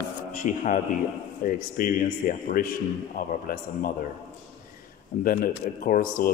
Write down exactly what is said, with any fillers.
she had the experience, the apparition of our Blessed Mother. And then, of course, there was